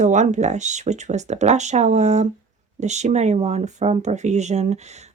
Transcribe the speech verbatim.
the one blush, which was the Blush Hour, the shimmery one from Profusion.